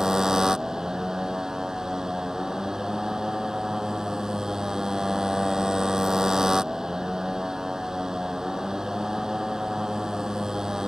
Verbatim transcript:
(no speech)